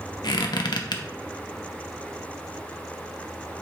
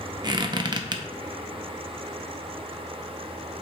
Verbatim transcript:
(no speech)